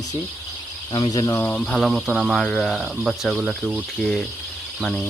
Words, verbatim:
আমি যেন ভালো মতন আমার বাচ্চাগুলোকে উঠিয়ে মানে